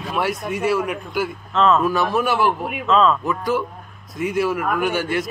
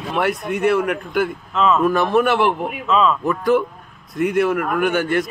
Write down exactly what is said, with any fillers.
అమ్మాయి శ్రీదేవి ఉన్నట్టుంటది. నువ్వు నమ్ము నమ్మకపో, ఒట్టు శ్రీదేవి ఉన్నట్టుంటది. దాన్ని చేసుకో.